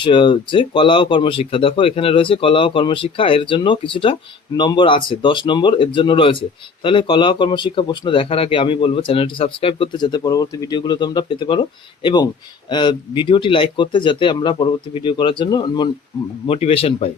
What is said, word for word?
যে কলা ও কর্মশিক্ষা, দেখো এখানে রয়েছে কলা ও কর্মশিক্ষা, এর জন্য কিছুটা নম্বর আছে, দশ নম্বর এর জন্য রয়েছে। তাহলে কলা ও কর্মশিক্ষা প্রশ্ন দেখার আগে আমি বলবো চ্যানেলটি সাবস্ক্রাইব করতে, যাতে পরবর্তী ভিডিওগুলো তোমরা পেতে পারো, এবং ভিডিওটি লাইক করতে, যাতে আমরা পরবর্তী ভিডিও করার জন্য মোটিভেশন পাই।